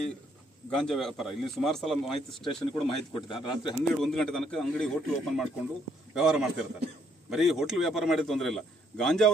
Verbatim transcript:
ಗಾಂಜಾ ವ್ಯಾಪಾರ ಇಲ್ಲಿ ಸುಮಾರು ಸಲ ಮಾಹಿತಿ ಸ್ಟೇಷನ್ ಕೂಡ ಮಾಹಿತಿ ಕೊಟ್ಟಿದ್ದಾರೆ. ರಾತ್ರಿ ಹನ್ನೆರಡು ಒಂದು ಗಂಟೆ ತನಕ ಅಂಗಡಿ ಹೋಟ್ಲ್ ಓಪನ್ ಮಾಡಿಕೊಂಡು ವ್ಯವಹಾರ ಮಾಡ್ತಿರ್ತಾರೆ. ಬರೀ ಹೋಟ್ಲ್ ವ್ಯಾಪಾರ ಮಾಡಿದ ತೊಂದರೆ ಇಲ್ಲ, ಗಾಂಜಾ